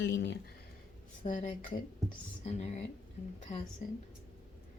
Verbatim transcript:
línea so that I could center it and pass it